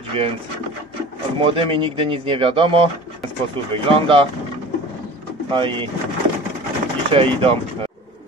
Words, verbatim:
Więc z młodymi nigdy nic nie wiadomo. W ten sposób wygląda. No i dzisiaj idą